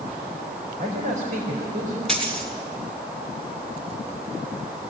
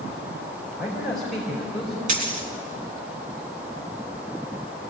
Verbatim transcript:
Why do you not speak English?